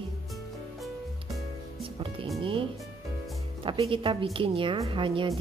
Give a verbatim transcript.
seperti ini, tapi kita bikinnya hanya di